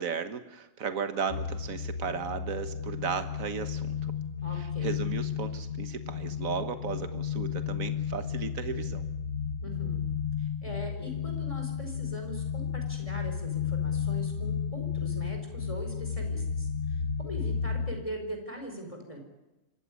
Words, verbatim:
caderno para guardar anotações separadas por data e assunto. Ok. Resumir os pontos principais logo após a consulta também facilita a revisão. Uhum. É, e quando nós precisamos compartilhar essas informações com outros médicos ou especialistas? Como evitar perder detalhes importantes?